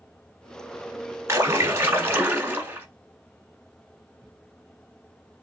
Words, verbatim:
(no speech)